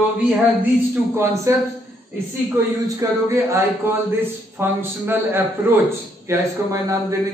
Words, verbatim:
So we have these two concepts. इसी को use करोगे. I call this functional approach. क्या इसको मैं नाम देने